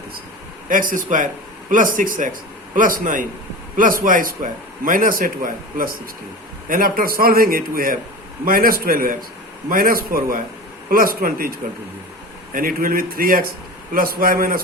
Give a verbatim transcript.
X square plus six x plus nine plus y square minus eight y plus sixteen. And after solving it, we have minus twelve x minus four y plus twenty is equal to zero. And it will be three x plus y minus